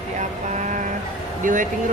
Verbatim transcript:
Seperti apa di waiting room.